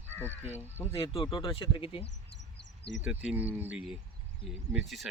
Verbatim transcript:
Okay. तुमचं हे total क्षेत्र किती आहे? इथं तीन बिघे मिरचीसाठी.